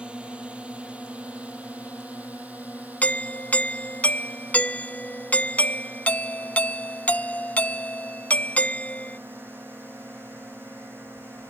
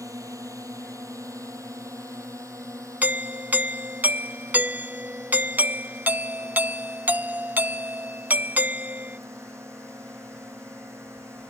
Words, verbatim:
(no speech)